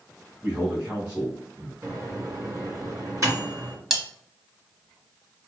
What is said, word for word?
We held a council